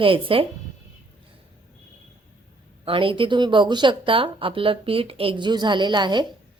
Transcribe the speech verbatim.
घ्यायचंय आणि इथे तुम्ही बघू शकता आपलं पीठ एकजीव झालेलं आहे।